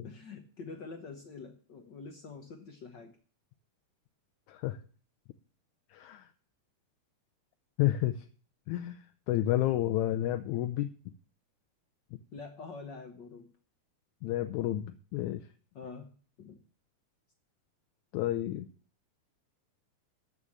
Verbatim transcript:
كده ثلاث أسئلة و- ولسه ما وصلتش لحاجة. ماشي. طيب هل هو لاعب أوروبي؟ لا، اه لاعب أوروبي. لاعب أوروبي ماشي. اه. طيب